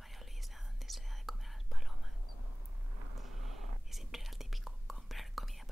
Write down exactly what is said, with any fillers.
paleolisa donde se da de comer a las palomas. Y siempre era típico comprar comida